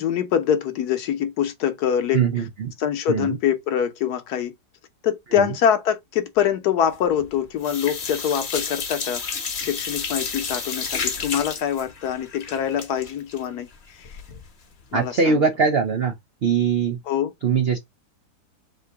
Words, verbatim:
जुनी पद्धत होती जशी की पुस्तकं, लेख हं, हं, हं. संशोधन हं. पेपर किंवा काही. तर हं. त्यांचा आता कितपर्यंत वापर होतो किंवा लोक त्याचा वापर करता का? शैक्षणिक माहिती साठवण्यासाठी तुम्हाला काय वाटतं आणि ते करायला पाहिजे किंवा नाही? मला आजच्या सांगा. युगात काय झालं ना, की हो. तुम्ही जसं